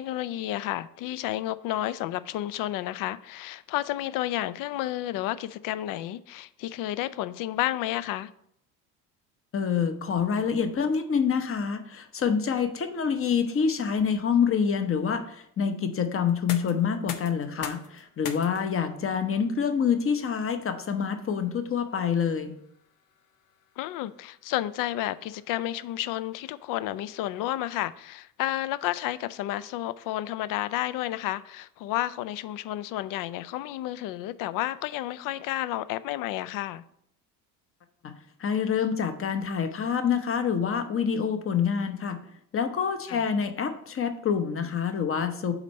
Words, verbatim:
เทคโนโลยีอะค่ะที่ใช้งบน้อยสำหรับชุมชนอะนะคะพอจะมีตัวอย่างเครื่องมือหรือว่ากิจกรรมไหนที่เคยได้ผลจริงบ้างไหมอะคะเอ่อขอรายละเอียดเพิ่มนิดนึงนะคะสนใจเทคโนโลยีที่ใช้ในห้องเรียนหรือว่าในกิจกรรมชุมชนมากกว่ากันเหรอคะหรือว่าอยากจะเน้นเครื่องมือที่ใช้กับสมาร์ทโฟนทั่วๆไปเลยอืมสนใจแบบกิจกรรมในชุมชนที่ทุกคนอะมีส่วนร่วมอะค่ะเอ่อแล้วก็ใช้กับสมาร์ทโฟนธรรมดาได้ด้วยนะคะเพราะว่าคนในชุมชนส่วนใหญ่เนี่ยเขามีมือถือแต่ว่าก็ยังไม่ค่อยกล้าลองแอปใหม่ๆอะค่ะให้เริ่มจากการถ่ายภาพนะคะหรือว่าวิดีโอผลงานค่ะแล้วก็แชร์ในแอปแชทกลุ่มนะคะหรือว่าซุป